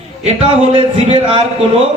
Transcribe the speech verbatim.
এটা হলে জীবের আর কোনো